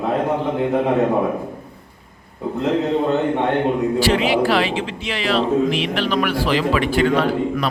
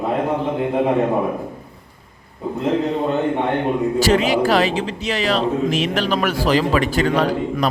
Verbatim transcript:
ചെറിയ കായിക വിദ്യയായ നീന്തൽ നമ്മൾ സ്വയം പഠിച്ചിരുന്നാൽ